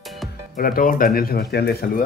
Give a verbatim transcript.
Hola a todos, Daniel Sebastián les saluda.